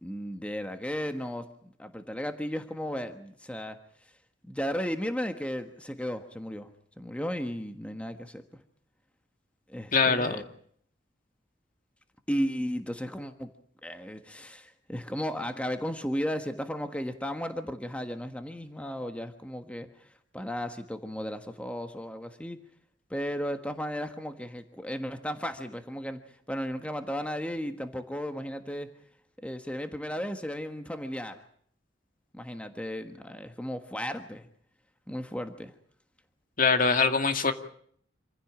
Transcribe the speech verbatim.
Mm, De verdad que no, apretarle gatillo es como, ver, o sea, ya redimirme de que se quedó, se murió, se murió y no hay nada que hacer, pues. Este, Claro. y entonces como, eh, es como acabé con su vida de cierta forma que ya estaba muerta porque ajá, ya no es la misma o ya es como que parásito como de la sofos o algo así. Pero de todas maneras como que ejecu- eh, no es tan fácil, pues como que, bueno, yo nunca he matado a nadie y tampoco, imagínate, eh, sería mi primera vez, sería mi- un familiar. Imagínate, no, es como fuerte, muy fuerte. Claro, es algo muy fuerte.